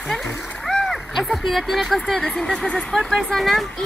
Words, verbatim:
Esta actividad tiene costo de doscientos pesos por persona y